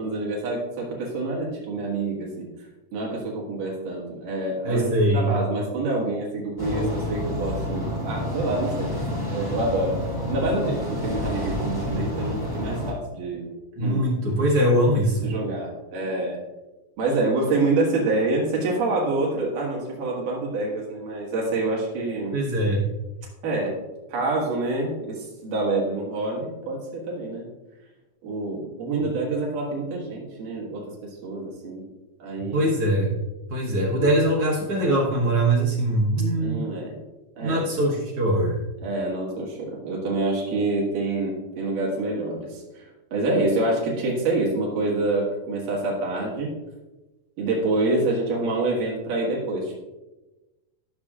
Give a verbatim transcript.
Nos aniversários, só que a pessoa não era, tipo, minha amiga, assim, não é uma pessoa que eu converso tanto. É, Eu aí eu sei. extravasa, mas quando é alguém, assim, que eu conheço, eu sei que eu gosto muito. Ah, sei lá, não sei. Eu, eu adoro. Ainda mais no tempo, porque tem muita amiga que eu não sei, então fica mais fácil de, Muito. Pois é, eu amo isso. de jogar. É, mas é, eu gostei muito dessa ideia. Você tinha falado outra. Ah, não, você tinha falado do Bar do Degas, né? Mas essa aí eu acho que. Pois é. É, caso, né, esse da Lebe não role, pode ser também, né? O, o ruim do Degas é que ela tem muita gente, né? Outras pessoas, assim. Aí. Pois é. Pois é. O Degas é um lugar super legal pra namorar, mas assim. hum, Hum, é. Not É, so sure. é, não sou sure. Eu também acho que tem, tem lugares melhores. Mas é isso, eu acho que tinha que ser isso, uma coisa que começasse à tarde e depois a gente arrumar um evento pra ir depois, tipo.